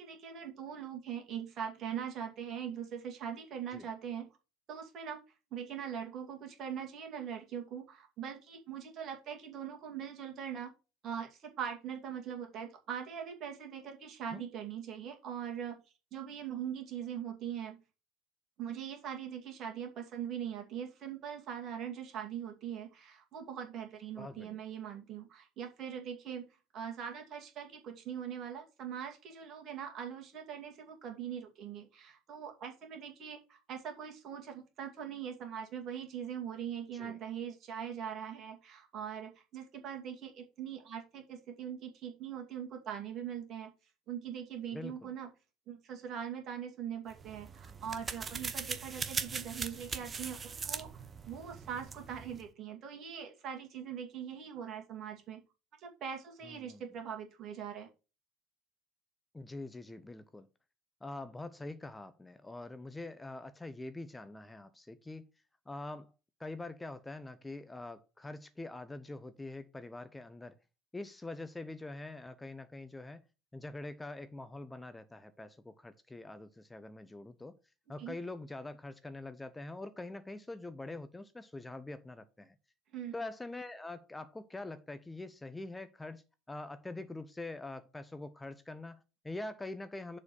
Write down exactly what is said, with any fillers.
देखिए अगर दो लोग हैं, एक साथ रहना चाहते हैं, एक-दूसरे से शादी करना जी। चाहते हैं, तो उसमें ना देखिए ना लड़कों को कुछ करना चाहिए ना लड़कियों को, बल्कि मुझे तो लगता है कि दोनों को मिल-जुल कर ना अ, जैसे पार्टनर का मतलब होता है तो आधे-आधे पैसे देकर के हुँ, शादी करनी चाहिए और जो भी ये महँगी चीज़ें होती हैं मुझे ये सारी देखिए शादियाँ पसंद भी नहीं आती हैं। सिंपल साधारण जो शादी होती है, वो बहुत बेहतरीन बहुत होती है, बढ़िया। मैं ये मानती हूँ। या फिर देखिए अ, ज़्यादा खर्च करके कुछ नहीं होने वाला। समाज के जो लोग हैं ना, आलोचना करने से वो कभी नहीं रुकेंगे। तो ऐसे में देखिए ऐसा कोई सोच रखता तो नहीं है समाज में, वही चीज़ें हो रही हैं कि हाँ, जी, दहेज जाया जा रहा है और जिसके पास देखिए इतनी आर्थिक स्थिति उनकी ठीक नहीं होती, उनको ताने भी मिलते हैं। उनकी देखिए बेटियों को बिल्कुल। ना उम, ससुराल में ताने सुनने पड़ते हैं। और वहीं पर देखा जाता है कि जो दहेज लेके आती हैं उनको वो सास को ताने देती हैं। तो ये सारी चीज़ें देखिए यही हो रहा है समाज में। मतलब पैसों से ही रिश्ते हुँ। प्रभावित हुए जा रहे हैं। जी, जी, जी, बिल्कुल। अ, बहुत सही कहा आपने और मुझे अ, अच्छा ये भी जानना है आपसे कि अ, कई बार क्या होता है ना कि अ, खर्च की आदत जो होती है एक परिवार के अंदर, इस वजह से भी जो है अ, कहीं न कहीं जो है झगड़े का एक माहौल बना रहता है, पैसों को खर्च की आदतों से अगर मैं जोड़ूँ तो। अ, जी। कई लोग ज़्यादा खर्च करने लग जाते हैं और कहीं न कहीं सो जो बड़े होते हैं उसमें सुझाव भी अपना रखते हैं। हुँ। तो ऐसे में अ, आपको क्या लगता है कि ये सही है खर्च अ, अत्यधिक रूप से अ, पैसों को खर्च करना या कहीं न कहीं हमें